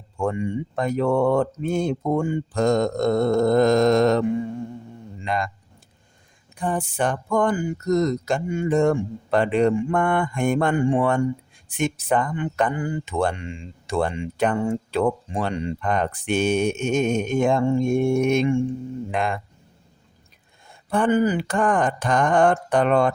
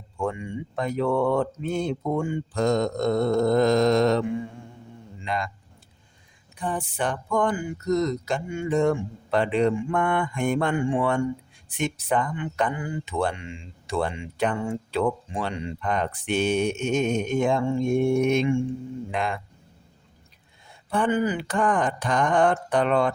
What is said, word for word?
ผลประโยชน์มีพูนเพิ่มนะทศพรคือกันเริ่มประเดิมมาให้มันม่วนสิบสามกันทวนทวนจังจบม่วนภาคเสียงยิงนะพันคาถาตลอด